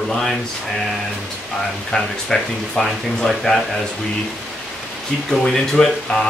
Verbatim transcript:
lines, and I'm kind of expecting to find things like that as we keep going into it. Um,